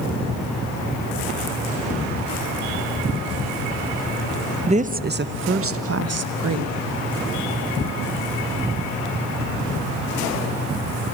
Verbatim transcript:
This is a first-class scrape.